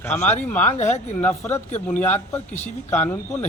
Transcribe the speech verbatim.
हमारी मांग है कि नफरत के बुनियाद पर किसी भी कानून को नहीं